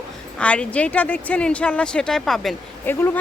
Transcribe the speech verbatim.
আর যেটা দেখছেন ইনশাল্লাহ সেটাই পাবেন। এগুলো